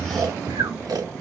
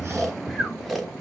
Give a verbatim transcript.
(no speech)